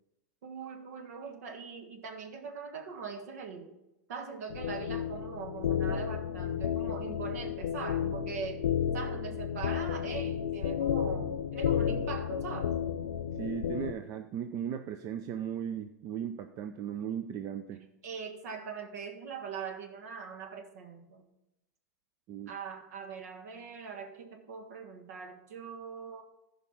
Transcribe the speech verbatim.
Cool, cool, me gusta. Y, y también que exactamente como dices, el, estás haciendo que el águila es como, como una ave bastante como imponente, ¿sabes? Como que, ¿sabes? Donde se para, ey, tiene como, tiene como un impacto, ¿sabes? Sí, tiene, ajá, tiene como una presencia muy, muy impactante, ¿no? Muy intrigante. Exactamente, esa es la palabra, tiene una, una presencia. Sí. A, a ver, a ver, ahora qué te puedo preguntar yo.